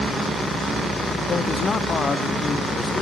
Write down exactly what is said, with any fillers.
But it is not hard to do this.